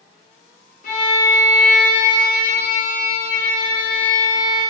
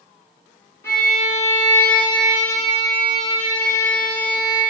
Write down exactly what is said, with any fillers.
(no speech)